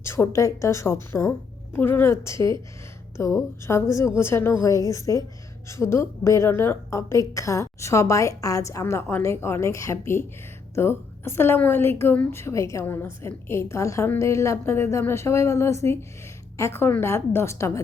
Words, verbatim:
ছোট একটা স্বপ্ন পূরণ হচ্ছে। তো সব কিছু গোছানো হয়ে গেছে, শুধু বেরোনোর অপেক্ষা। সবাই আজ আমরা অনেক অনেক হ্যাপি। তো আসসালামু আলাইকুম, সবাই কেমন আছেন? এই তো আলহামদুলিল্লাহ, আপনাদের তো আমরা সবাই ভালো আছি। এখন রাত দশটা বাজে।